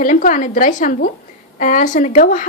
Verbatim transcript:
هكلمكم عن الدراي شامبو. آه عشان الجو